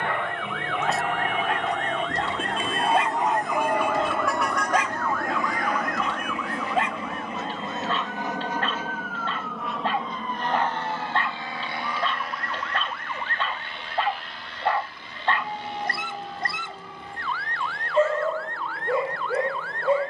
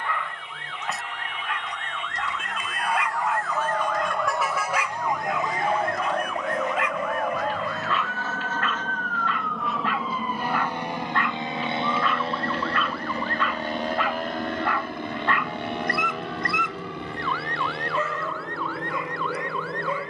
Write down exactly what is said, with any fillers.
(no speech)